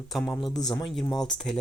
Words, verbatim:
tamamladığı zaman yirmi altı T L